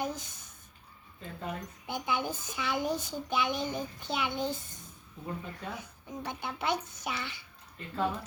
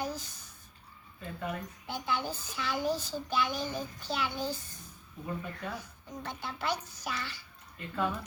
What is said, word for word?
तैतालीस पैंतालीस छियालीस सैंतालीस छियालीस उनपचास उनपचास पचास इक्यावन